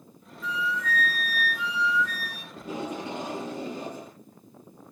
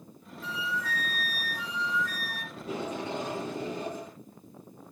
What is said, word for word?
(no speech)